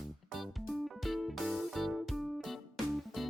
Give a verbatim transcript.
(no speech)